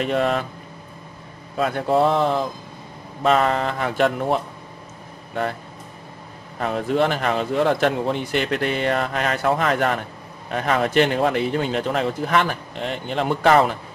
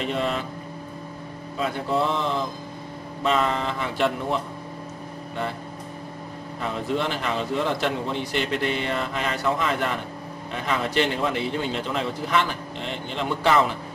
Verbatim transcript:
Các bạn sẽ có ba hàng chân đúng không ạ? Đây, hàng ở giữa này, hàng ở giữa là chân của con i xê pê tê hai hai sáu hai ra này. Đấy, hàng ở trên này các bạn để ý cho mình là chỗ này có chữ H này, đấy, nghĩa là mức cao này.